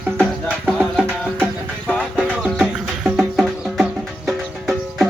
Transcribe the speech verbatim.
ప్రజాపాలన